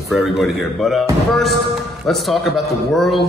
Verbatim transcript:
for everybody here. But uh, first, let's talk about the world